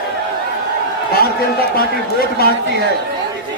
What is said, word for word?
Bharatiya Janata party vote मांगती है।